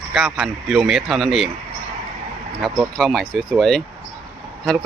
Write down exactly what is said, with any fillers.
เก้าพันกิโลเมตรเท่านั้นเองนะครับรถเข้าใหม่สวยๆถ้าลูก